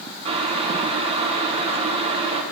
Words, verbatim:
(no speech)